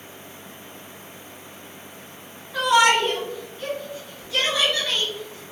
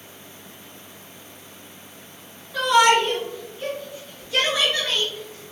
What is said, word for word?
Who are you? Get, get away from me!